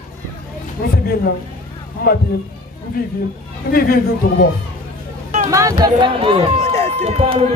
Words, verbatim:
Monsieur Bill, Mathilde, Viviane, Viviane, tout le monde.